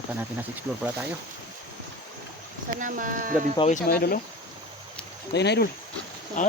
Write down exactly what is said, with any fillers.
Pa natin nasa explore pala tayo. Sana ma... Labing pawis mga idol. Ayun idol.